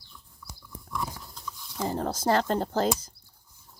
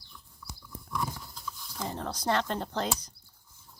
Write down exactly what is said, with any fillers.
and it'll snap into place.